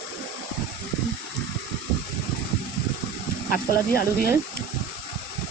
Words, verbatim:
কাঁচকলা দিয়ে আলু দিয়ে